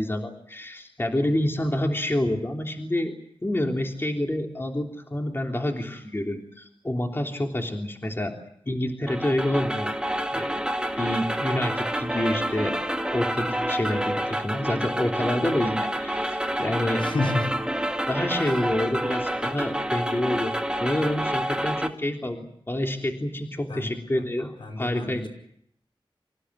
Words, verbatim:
zaman. Ya böyle bir insan daha bir şey olurdu ama şimdi bilmiyorum, eskiye göre Anadolu takımlarını ben daha güçlü görüyorum. O makas çok açılmış. Mesela İngiltere'de öyle olmuyor. Bir United gibi işte orta şeylerde takım. Zaten ortalarda da oynuyor. Yani daha şey oluyor, orada biraz daha dengeli oluyor. Bu arada ben sohbetten çok keyif aldım. Bana eşlik ettiğin için çok teşekkür ederim. Ben de Harikaydı.